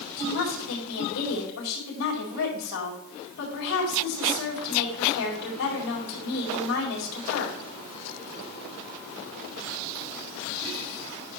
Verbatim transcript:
She must think me an idiot, or she could not have written so. But perhaps this has served to make her character better known to me than mine is to her.